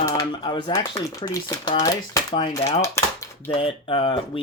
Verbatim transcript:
Um, I was actually pretty surprised to find out that uh, we